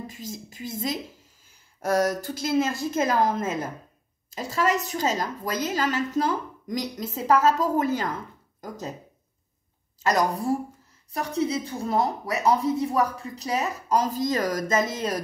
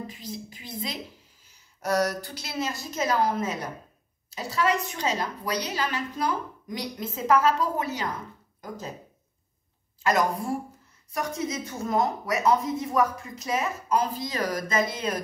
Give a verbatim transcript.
puiser euh, toute l'énergie qu'elle a en elle. Elle travaille sur elle, hein, vous voyez là maintenant, mais, mais c'est par rapport au lien. Hein. Ok. Alors vous, sortie des tourments, ouais, envie d'y voir plus clair, envie euh, d'aller... Euh,